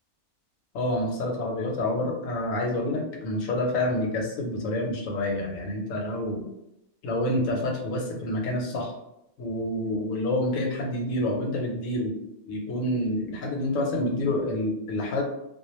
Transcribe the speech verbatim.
اه انا في سنة عربيات يا عمر، انا عايز اقول لك المشروع ده فعلا بيكسب بطريقة مش طبيعية. يعني انت لو لو انت فاتحه بس في المكان الصح، و- واللي هو ممكن حد يديره او انت بتديره، يكون الحد اللي انت مثلا بتديره ال- الحد